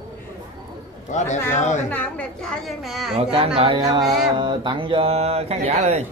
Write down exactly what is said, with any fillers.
Quá đẹp rồi. Nào cũng đẹp trai vậy nè. Rồi can bài uh, tặng cho khán giả đi.